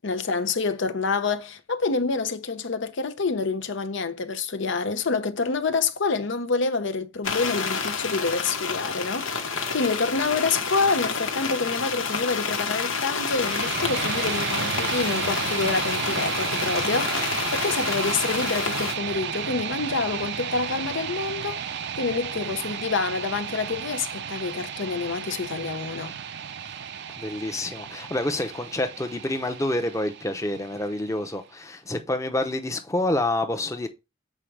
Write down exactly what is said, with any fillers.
Nel senso, io tornavo, ma poi nemmeno se chiocciola, perché in realtà io non rincevo a niente per studiare, solo che tornavo da scuola e non volevo avere il problema e l'impiccio di dover studiare, no? Quindi io tornavo da scuola, nel frattempo che mia madre finiva di preparare il pranzo, io mi mettevo a finire i miei compiti in un quarto d'ora completo proprio, e poi sapevo di essere libera tutto il pomeriggio, quindi mangiavo con tutta la calma del mondo, poi mi mettevo sul divano davanti alla T V e aspettavo i cartoni animati su Italia uno. Bellissimo. Vabbè, questo è il concetto di prima il dovere, poi il piacere, meraviglioso. Se poi mi parli di scuola, posso dire